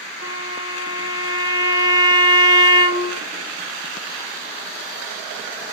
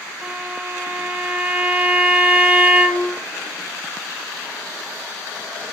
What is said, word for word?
(no speech)